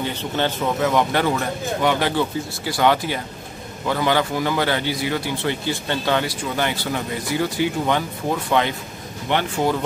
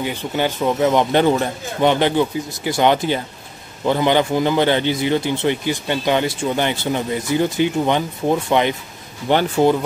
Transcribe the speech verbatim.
ये सुकनर शॉप है, वापडा रोड है, वापडा के ऑफिस के साथ ही है। और हमारा फ़ोन नंबर है जी ज़ीरो तीन सौ इक्कीस पैंतालीस चौदह एक सौ नब्बे zero three to one four five one four